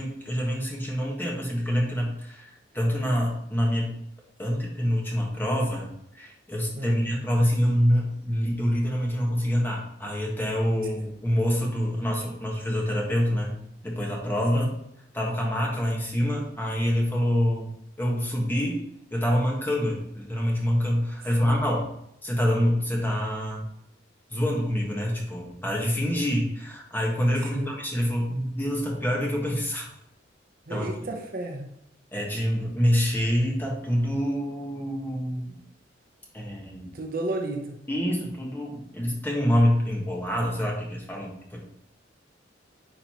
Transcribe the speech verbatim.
eu já venho sentindo há um tempo, assim, porque eu lembro que na tanto na na minha antepenúltima prova, eu s terminei a prova, assim, eu não li eu literalmente não conseguia andar. Aí até o o moço do nosso nosso fisioterapeuta, né, depois da prova, estava com a maca lá em cima, aí ele falou eu subi, eu estava mancando, literalmente mancando. Aí ele falou: "Ah, não, você tá dando você tá zoando comigo, né, tipo, para de fingir". Aí quando ele começou a mexer, ele falou: "Meu Deus, tá pior do que eu pensava". Então, Eita ferro. é de mexer e tá tudo, eh Tudo dolorido. isso, tudo eles têm um nome embolado, sei lá o que que eles falam,